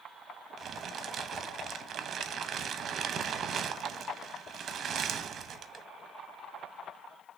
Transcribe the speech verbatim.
(no speech)